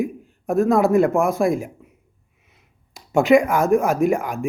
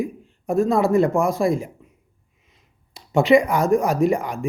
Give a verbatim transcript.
അത് നടന്നില്ല, പാസ്സായില്ല. പക്ഷേ അത് അതിൽ അതിൽ